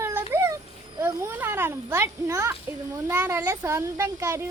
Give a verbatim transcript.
മൂന്നാറാണ്. But no, ഇത് മൂന്നാറല്ല, സ്വന്തം കരു